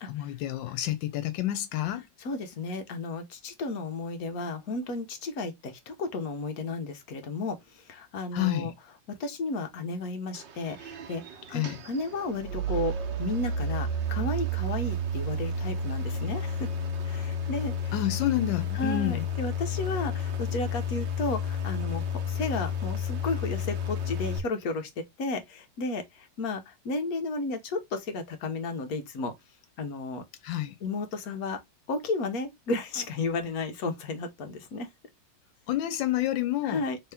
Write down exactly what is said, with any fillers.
あ、思い出を教えていただけますか？そうですね。あの、父との思い出は、ほんとに父が言った一言の思い出なんですけれども、あの、はい。私には姉がいまして、で、はええ。姉は割とこう、みんなから「可愛い可愛い」って言われるタイプなんですね。でああ、そうなんだ。うはい。ん。で、私はどちらかというと、あの、もう、ほ背がもうすっごいこう痩せっぽっちでひょろひょろしてて、で、まあ、年齢の割にはちょっと背が高めなので、いつも。あの、はい。妹さんは「大きいわね」ぐらいしか言われない存在だったんですね。お姉様よりも、はい。